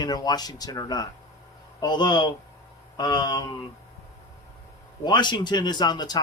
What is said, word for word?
in Washington or not. Although um, Washington is on the top.